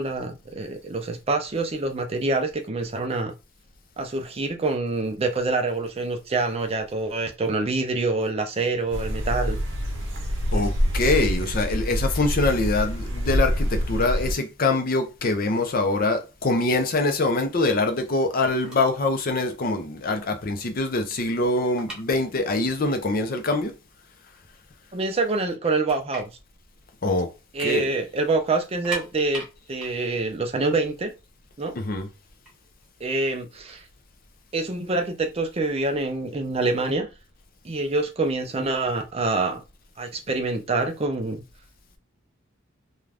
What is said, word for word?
la, eh, los espacios y los materiales que comenzaron a, a surgir con, después de la revolución industrial, ¿no? Ya todo esto, ¿no? El vidrio, el acero, el metal. Ok, o sea, el, esa funcionalidad de la arquitectura, ese cambio que vemos ahora, comienza en ese momento del Art Deco al Bauhaus, en el, como a, a principios del siglo veinte, ¿ahí es donde comienza el cambio? Comienza con el, con el Bauhaus. Okay. Eh, el Bauhaus, que es de, de, de los años veinte, ¿no? Uh-huh. Eh, es un grupo de arquitectos que vivían en, en Alemania y ellos comienzan a, a, a experimentar con,